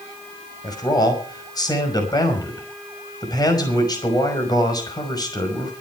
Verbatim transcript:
After all, sand abounded. The pads in which the wire gauze cover stood were